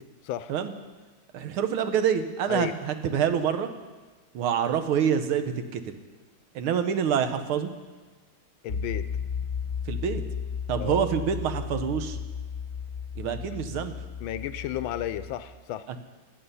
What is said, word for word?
صح تمام. الحروف الابجديه انا أيه. هكتبها له مره وهعرفه هي ازاي بتتكتب، انما مين اللي هيحفظه؟ البيت. في البيت. طب هو في البيت ما حفظهوش يبقى اكيد مش ذنب، ما يجيبش اللوم عليا. صح صح.